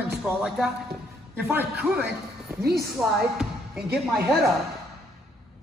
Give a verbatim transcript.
and sprawl like that. If I could knee slide and get my head up,